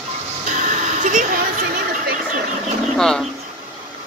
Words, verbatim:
To be honest, they need to fix it. Huh.